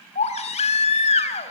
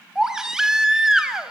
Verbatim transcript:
(no speech)